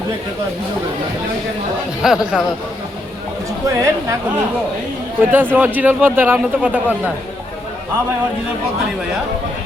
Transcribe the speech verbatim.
Original পদ্মার, আপনি তো কথা বল না। হ্যাঁ ভাই, অরিজিনাল পদ্মারই ভাইয়া।